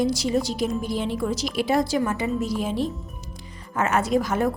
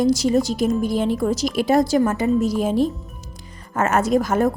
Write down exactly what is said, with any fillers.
ছিল চিকেন বিরিয়ানি করেছি, এটা হচ্ছে মাটন বিরিয়ানি। আর আজকে ভালো